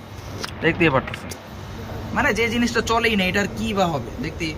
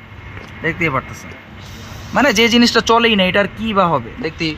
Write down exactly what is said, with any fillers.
দেখতেই পারতেছেন, মানে যে জিনিসটা চলেই না এটার কি বা হবে দেখতে